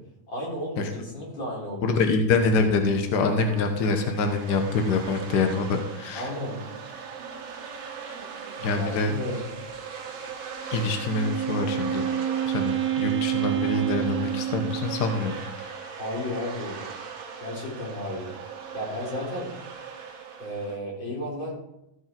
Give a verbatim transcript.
Aynı olmuyor. Ya şu- Kesinlikle aynı olmuyor. Burada ilkten ele bile değişiyor. Annemin yaptığıyla senin annenin yaptığı bile farklı yani o da. Aynen. Yani bir de Aynen öyle. ilişki mevzusu var şimdi. Sen yurt dışından biriyle evlenmek ister misin? Sanmıyorum. Hayır abi. Gerçekten hayır. Ya ben zaten eee, eyvallah